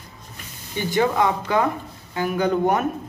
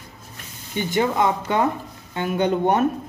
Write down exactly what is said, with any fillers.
कि जब आपका एंगल वन